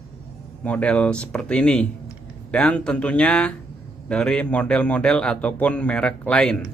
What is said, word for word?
model seperti ini, dan tentunya dari model-model ataupun merek lain.